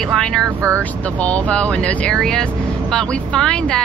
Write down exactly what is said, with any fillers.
Freightliner versus the Volvo in those areas, but we find that